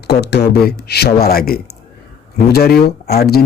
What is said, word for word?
করতে হবে সবার আগে। Rosario Argentina